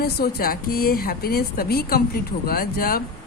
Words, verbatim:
मैंने सोचा कि ये हैप्पीनेस तभी कंप्लीट होगा जब